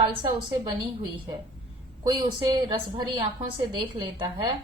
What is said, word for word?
लालसा उसे बनी हुई है। कोई उसे रसभरी आंखों से देख लेता है